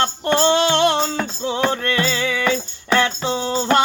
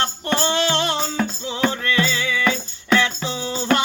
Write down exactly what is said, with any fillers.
আপন করে এত